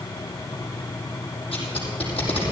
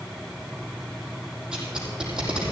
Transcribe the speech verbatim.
(no speech)